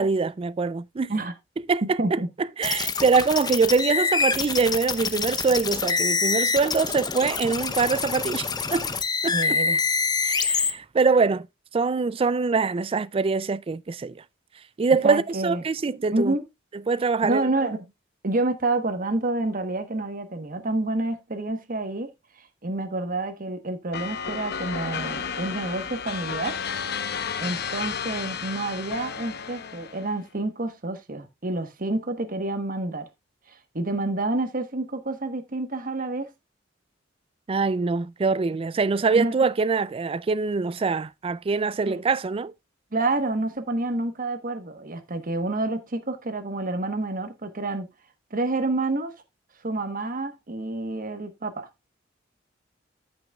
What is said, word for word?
Adidas, me acuerdo. Que era como que yo quería esa zapatilla y bueno, mi primer sueldo, o sea, que mi primer sueldo se fue en un par de zapatillas. Mire. Pero bueno, son, son eh, esas experiencias que, qué sé yo. Y O después de sea eso, ¿qué que hiciste tú? ujú. Después de trabajar No, en... no, yo me estaba acordando de en realidad que no había tenido tan buena experiencia ahí y me acordaba que el, el problema es que era como un negocio familiar, entonces no había un jefe, eran cinco socios y los cinco te querían mandar y te mandaban a hacer cinco cosas distintas a la vez. Ay, no, qué horrible. O sea, y no sabías No, tú a quién, a, a quién, o sea, a quién hacerle caso, ¿no? claro, no se ponían nunca de acuerdo. Y hasta que uno de los chicos, que era como el hermano menor, porque eran tres hermanos, su mamá y el papá.